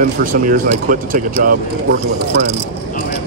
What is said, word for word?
And for some years, and I quit to take a job working with a friend.